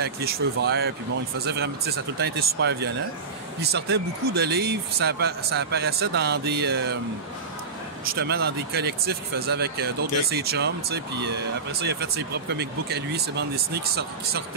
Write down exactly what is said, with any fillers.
avec les cheveux verts, puis bon, il faisait vraiment, tu sais, ça a tout le temps été super violent. Il sortait beaucoup de livres, ça, ça apparaissait dans des, euh, justement, dans des collectifs qu'il faisait avec euh, d'autres okay. de ses chums, tu sais, puis euh, après ça, il a fait ses propres comic books à lui, ses bandes dessinées qui, sort, qui sortaient.